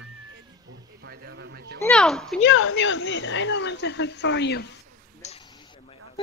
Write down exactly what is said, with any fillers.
No, you, you, I don't want to hug for you.